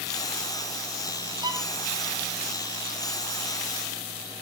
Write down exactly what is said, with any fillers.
(no speech)